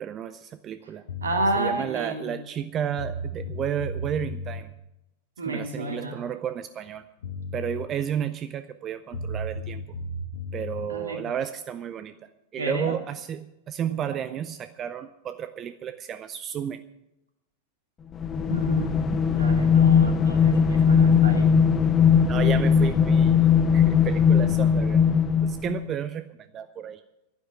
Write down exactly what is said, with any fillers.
pero no es esa película. Ah, se llama la, la chica de Wuthering Time. Es que me la sé en inglés, pero no recuerdo en español. Pero es de una chica que podía controlar el tiempo. Pero okay. la verdad es que está muy bonita. Y ¿Qué? luego hace, hace un par de años sacaron otra película que se llama Suzume. No, ya me fui, fui películas Underground. Entonces, ¿qué me podrías recomendar por ahí?